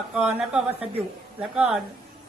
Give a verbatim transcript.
กรแล้วก็วัสดุแล้วก็